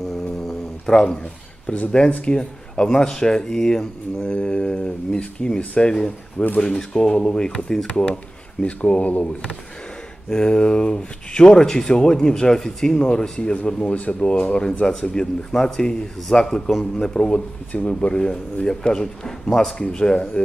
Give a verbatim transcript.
травня президентські, а в нас ще і міські, місцеві вибори міського голови і Хотинського міського голови. Вчора чи сьогодні вже офіційно Росія звернулася до Організації Об'єднаних Націй з закликом не проводити ці вибори. Як кажуть, маски вже